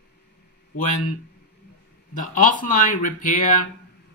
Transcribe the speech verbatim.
when the offline repair